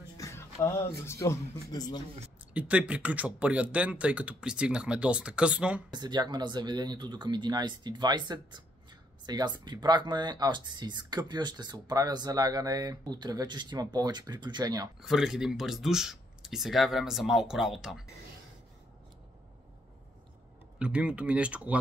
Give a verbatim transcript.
А, защо? Не знам. И тъй приключва първият ден, тъй като пристигнахме доста късно. Седяхме на заведението до към единайсет и двайсет. Сега се прибрахме, аз ще се изкъпя, ще се оправя за лягане. Утре вече ще има повече приключения. Хвърлих един бърз душ и сега е време за малко работа. Любимото ми нещо, когато